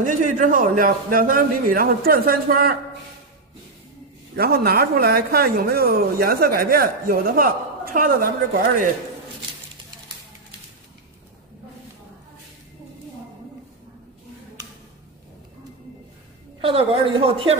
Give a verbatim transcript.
进去之后两两三厘米，然后转三圈，然后拿出来看有没有颜色改变，有的话插到咱们这管里。插到管里以后贴满。